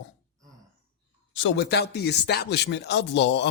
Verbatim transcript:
So without the establishment of law,